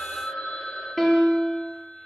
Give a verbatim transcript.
(no speech)